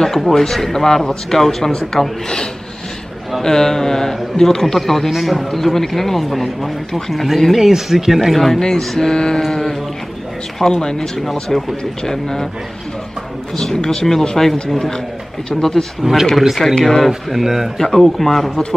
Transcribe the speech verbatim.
Zakkenboys en er waren wat scouts langs de kant. Uh, die wat contact hadden in Engeland en zo ben ik in Engeland beland. Maar toen ging het en ineens zit je in Engeland? Ja, ineens, uh, subhanallah, ineens ging alles heel goed, weet je. En, uh, ik, was, ik was inmiddels vijfentwintig, weet je, en dat is het merk. Kijk, uh, en, uh... ja ook, maar wat voor